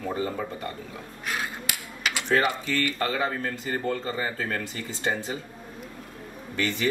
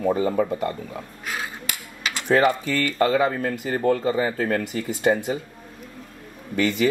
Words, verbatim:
Model number बता दूंगा। फिर आपकी अगर आप एम एम सी रिवॉल्व कर रहे हैं तो एम एम सी की स्टेंसिल बीजिए।